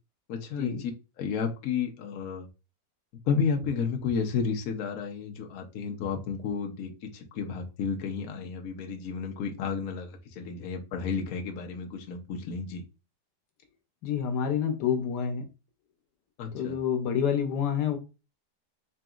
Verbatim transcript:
अच्छा, एक जी। चीज़ बताइए आपकी अ, कभी आपके घर में कोई ऐसे रिश्तेदार आए हैं जो आते हैं तो आप उनको देख के छिप के भागते हुए कहीं आए हैं, अभी मेरे जीवन में कोई आग ना लगा के चले जाएँ या पढ़ाई-लिखाई के बारे में कुछ ना पूछ लें? जी। जी, हमारी ना दो बुआएँ हैं। तो अच्छा, जो बड़ी वाली बुआ हैं